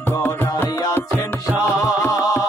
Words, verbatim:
করাইয়াছেন সব।